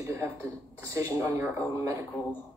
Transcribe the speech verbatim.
to have the decision on your own medical